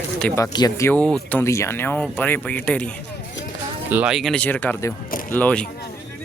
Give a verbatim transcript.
ਤੇ ਬਾਕੀ ਅੱਗੇ ਉਹ ਉੱਤੋਂ ਦੀ ਜਾਂਦੇ ਆ, ਉਹ ਪਰੇ ਪਈ ਢੇਰੀ। ਲਾਈਕ ਐਂਡ ਸ਼ੇਅਰ ਕਰ ਦਿਓ। ਲਓ ਜੀ।